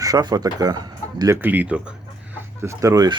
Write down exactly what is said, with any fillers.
шафа така для кліток. Це второй